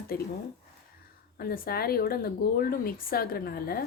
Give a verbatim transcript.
தெரியும். அந்த சாரியோட அந்த கோல்டும் மிக்ஸ் ஆகுறனால